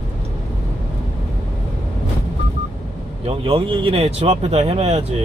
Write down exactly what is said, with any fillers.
영, 영익이네. 집 앞에다 해놔야지.